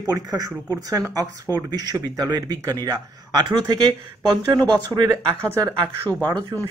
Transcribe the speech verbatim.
পরীক্ষা শুরু করছেন অক্সফোর্ড বিশ্ববিদ্যালয়ের বিজ্ঞানীরা। আঠারো থেকে পঞ্চান্ন বছরের এক হাজার একশো বারো জন